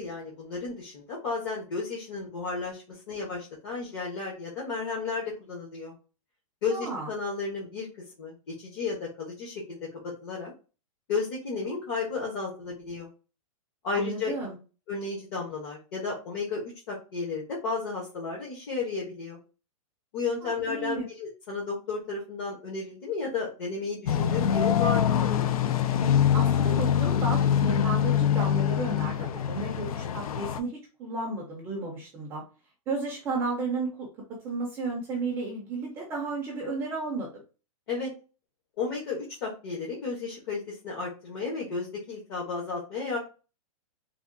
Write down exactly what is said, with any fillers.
Yani bunların dışında bazen gözyaşının buharlaşmasını yavaşlatan jeller ya da merhemler de kullanılıyor. Gözyaşı A! kanallarının bir kısmı geçici ya da kalıcı şekilde kapatılarak gözdeki nemin kaybı azaltılabiliyor. Ayrıca Anladım. önleyici damlalar ya da omega üç takviyeleri de bazı hastalarda işe yarayabiliyor. Bu A, yöntemlerden iyi. biri sana doktor tarafından önerildi mi ya da denemeyi düşündüğün bir yol var mı? Aslında doktorum daha çok nemlendirici damlaları önerdi ama omega üç takviyesini hiç kullanmadım, duymamıştım da. Gözyaşı kanallarının ku kapatılması yöntemiyle ilgili de daha önce bir öneri almadım. Evet, omega üç takviyeleri gözyaşı kalitesini arttırmaya ve gözdeki iltihabı azaltmaya